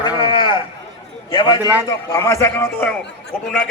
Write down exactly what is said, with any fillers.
એવા તો અમાસા ગણો તો ખોટું ના